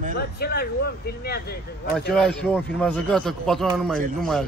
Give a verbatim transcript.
Același om filmează. Același om filmează, gata, cu patrona nu mai, nu mai